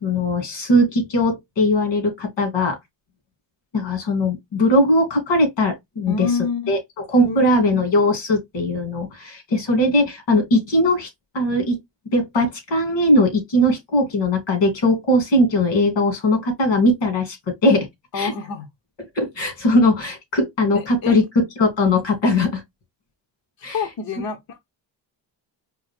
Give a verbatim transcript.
その、枢機卿って言われる方が、だからそのブログを書かれたんですっん。て、コンクラーベの様子っていうのを。で、それで、あの、行きのひ、あの、いでバチカンへの行きの飛行機の中で教皇選挙の映画をその方が見たらしくて、あその、く、あの、え、カトリッえ、ク教徒の方が。飛行機でな、な